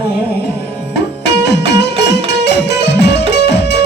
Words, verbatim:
(no speech)